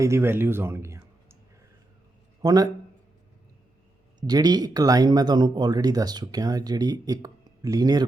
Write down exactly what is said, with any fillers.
ਇਹਦੀ ਵੈਲਿਊਜ਼ ਆਉਣਗੀਆਂ। ਹੁਣ ਜਿਹੜੀ ਇੱਕ ਲਾਈਨ ਮੈਂ ਤੁਹਾਨੂੰ ਆਲਰੇਡੀ ਦੱਸ ਚੁੱਕਿਆ, ਜਿਹੜੀ ਇੱਕ ਲੀਨੀਅਰ